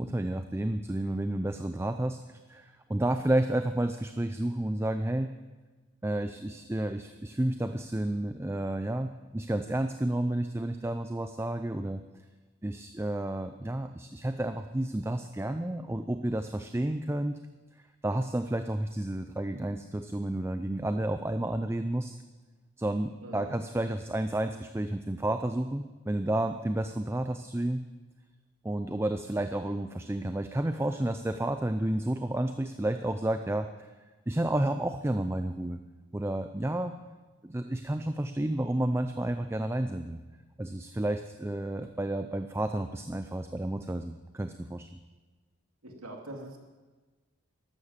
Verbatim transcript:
je nachdem, zu dem du einen besseren Draht hast. Und da vielleicht einfach mal das Gespräch suchen und sagen, hey, äh, ich, ich, äh, ich, ich fühle mich da ein bisschen äh, ja, nicht ganz ernst genommen, wenn ich, wenn ich da mal sowas sage. Oder ich, äh, ja, ich, ich hätte einfach dies und das gerne, und ob ihr das verstehen könnt. Da hast du dann vielleicht auch nicht diese drei gegen eins Situation, wenn du dann gegen alle auf einmal anreden musst, sondern da kannst du vielleicht auch das eins zu eins Gespräch mit dem Vater suchen, wenn du da den besseren Draht hast zu ihm und ob er das vielleicht auch irgendwo verstehen kann. Weil ich kann mir vorstellen, dass der Vater, wenn du ihn so drauf ansprichst, vielleicht auch sagt, ja, ich habe auch gerne mal meine Ruhe. Oder ja, ich kann schon verstehen, warum man manchmal einfach gerne allein sein will. Also es ist vielleicht äh, bei der, beim Vater noch ein bisschen einfacher als bei der Mutter, also könntest du mir vorstellen. Ich glaube, das ist